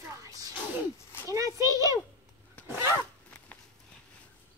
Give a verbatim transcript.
Gosh. Can I see you?